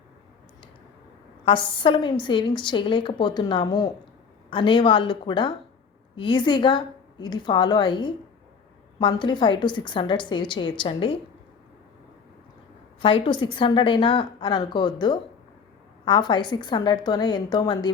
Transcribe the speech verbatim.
అస్సలు మేము సేవింగ్స్ చేయలేకపోతున్నాము అనేవాళ్ళు కూడా ఈజీగా ఇది ఫాలో అయ్యి monthly five to six hundred save చేయొచ్చండి. ఫైవ్ టు సిక్స్ హండ్రెడ్ అయినా అని అనుకోవద్దు, ఆ ఫైవ్ సిక్స్ హండ్రెడ్తోనే ఎంతోమంది